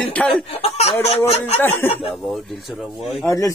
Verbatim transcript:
Oriental. Oriental. Davao del Sur, boy.